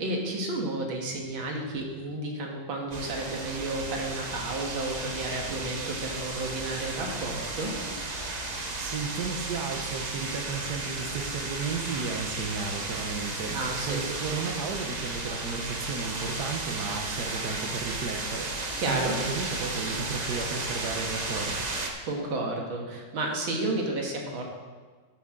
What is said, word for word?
E ci sono dei segnali che indicano quando sarebbe meglio fare una pausa o cambiare argomento per non rovinare il rapporto? Se il tono si alza o si ripetono sempre gli stessi argomenti è un segnale chiaramente. Ah Se sì, occorre una pausa dipende che la conversazione è importante ma serve tempo per riflettere. Se non chiaro, avviene poi aiuta proprio a preservare il rapporto. concordo. Ma se io mi dovessi accor